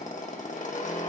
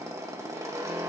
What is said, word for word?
(no speech)